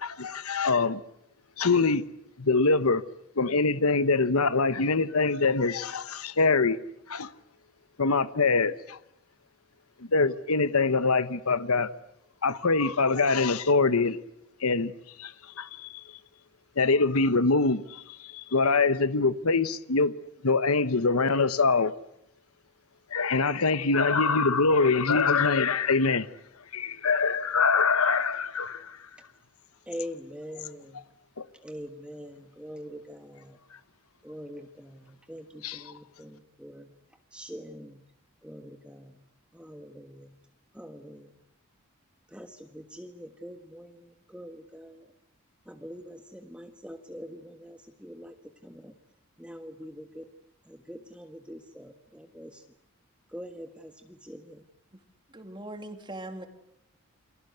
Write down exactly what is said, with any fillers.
um, truly deliver from anything that is not like you, anything that has carried from our past. If there's anything unlike you, Father God, I pray, Father God, in authority and that it'll be removed. Lord, I ask that you will place your, your angels around us all. And I thank you and I give you the glory in Jesus' name. Amen. Amen. Amen. Glory to God. Glory to God. Thank you, Jonathan, for sharing. Glory to God. Hallelujah. Hallelujah. Pastor Virginia, good morning. Glory to God. I believe I sent mics out to everyone else. If you would like to come up, now would be the good a good time to do so. God bless you. Go ahead, Pastor Virginia. Good morning, family.